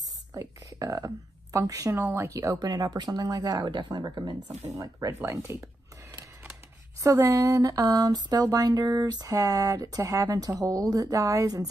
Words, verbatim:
like uh, functional, like you open it up or something like that, I would definitely recommend something like red line tape. So then um, Spellbinders had To Have and To Hold dies, and